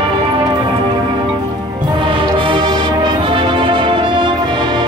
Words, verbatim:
(no speech)